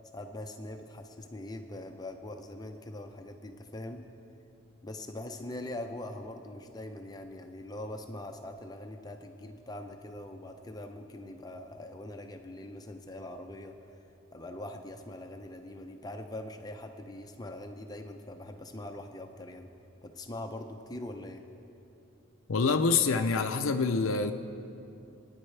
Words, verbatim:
ساعات بحس ان هي بتحسسني ايه ب- باجواء زمان كده والحاجات دي، انت فاهم. بس بحس ان هي ليها اجواءها برضه مش دايما يعني يعني اللي هو بسمع ساعات الاغاني بتاعت الجيل بتاعنا كده، وبعد كده ممكن يبقى وانا راجع بالليل مثلا سايق العربيه ابقى لوحدي اسمع الاغاني القديمه دي. انت عارف بقى مش اي حد بيسمع الاغاني دي دايما، فبحب اسمعها لوحدي اكتر يعني. انت بتسمعها برضه كتير ولا ايه؟ والله بص، يعني على حسب